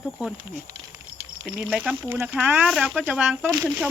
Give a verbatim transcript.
ทุกคนนี่เป็นดินใบกัมปูนะคะเราก็จะวางต้นชนชม